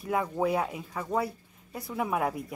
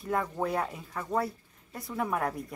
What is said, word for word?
Kilauea en Hawái. Es una maravilla.